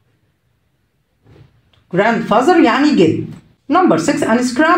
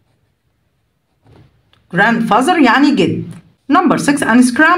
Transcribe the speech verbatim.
grandfather يعني جد. number six unscramble